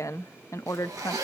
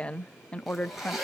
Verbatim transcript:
in ordered punch